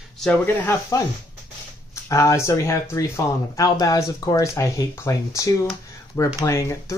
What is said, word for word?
So we're going to have fun. Uh, so we have three Fallen of Albaz, of course. I hate playing two. We're playing three.